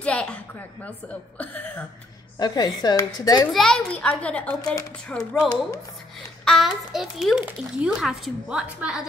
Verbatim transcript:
Today, I cracked myself. Okay, so today Today we are going to open Trolls. As if you, you have to watch my other